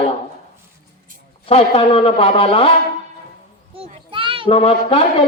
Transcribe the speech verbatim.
शैतानानं बाबाला नमस्कार केला.